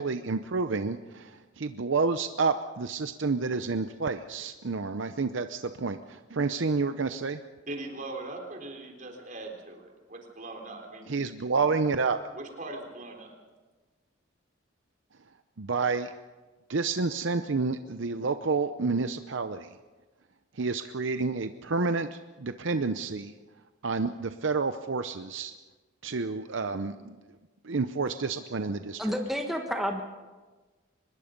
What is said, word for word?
improving, he blows up the system that is in place, Norm. I think that's the point. Francine, you were going to say? Did he blow it up or did he just add to it? What's blown up? I mean, he's blowing it up. Which part is blown up? By disincenting the local municipality. He is creating a permanent dependency on the federal forces to um, enforce discipline in the district. The bigger problem